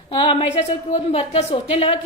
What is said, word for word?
महिषासुर क्रोध में भरकर सोचने लगा